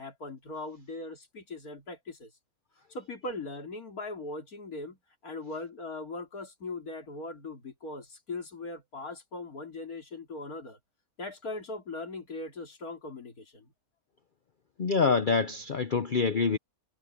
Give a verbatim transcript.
happen throughout their speeches and practices. So people learning by watching them, and work, uh, workers knew that what do because skills were passed from one generation to another. That kinds of learning creates a strong communication. Yeah, that's I totally agree with.